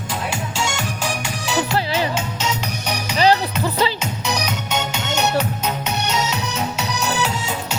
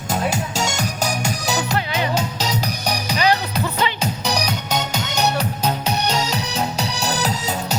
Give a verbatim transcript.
Pursoy, eh. Eh, pursoy.